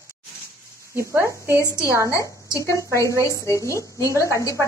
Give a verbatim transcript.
இப்போ டேஸ்டியான chicken fried rice ready. நீங்களும் கண்டிப்பா